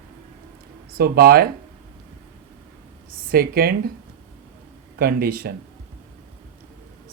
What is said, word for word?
So by second condition,